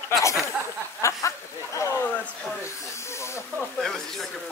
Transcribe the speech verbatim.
Oh, that's funny. It was a trick.